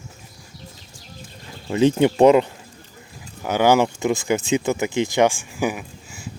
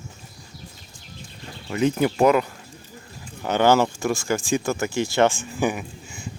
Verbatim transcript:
У літню пору, а ранок в Трускавці то такий час